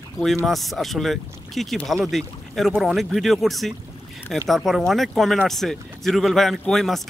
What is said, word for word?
কই মাছ আসলে কি কি ভালো দিক এর উপর অনেক ভিডিও করছি, তারপরে অনেক কমেন্ট আসছে যে রুবেল ভাই আমি কই মাছ